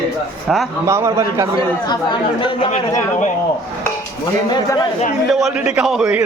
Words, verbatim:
হ্যাঁ মামার বাড়ি কাটবে অলরেডি খাওয়া হয়ে